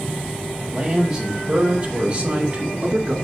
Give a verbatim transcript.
Lambs and birds were assigned to other gods.